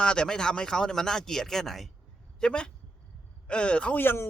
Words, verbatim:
แต่ไม่ทำให้เขาเนี่ยมันน่าเกลียดแค่ไหนใช่ไหมเออเขายัง